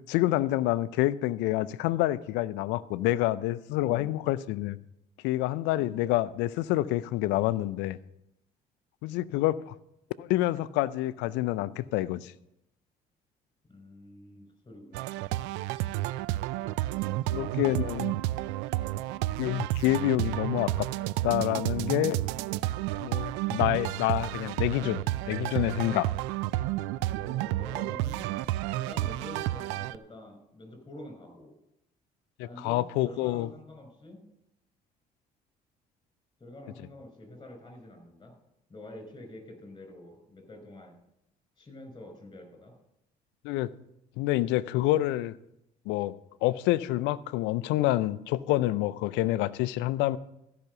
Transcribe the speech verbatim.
지금 당장 나는 계획된 게 아직 한 달의 기간이 남았고 내가 내 스스로가 행복할 수 있는 기회가 한 달이 내가 내 스스로 계획한 게 남았는데 굳이 그걸 버리면서까지 가지는 않겠다 이거지. 음, 그렇기에는 기회비용이 너무 아깝다라는 게 나의 나 그냥 내 기준 내 기준의 생각. 일단 면접 보러는 가고. 이제 가 보고. 상관없이 결과는 상관없이 회사를 다니진 않는다. 너가 애초에 계획했던 대로 몇 달 동안 쉬면서 준비할 거다. 근데 이제 그거를 뭐 없애줄 만큼 엄청난 조건을 뭐 그 걔네가 제시를 한다면